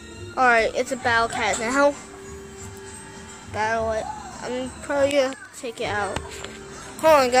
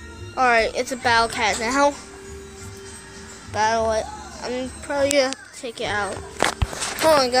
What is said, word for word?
Alright, it's a battle cat now. Battle it. I'm probably gonna take it out. Hold on, guys.